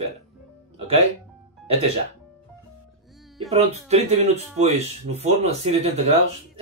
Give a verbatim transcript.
Espera, ok? Até já! E pronto, trinta minutos depois no forno a cento e oitenta graus.